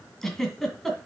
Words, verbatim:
(no speech)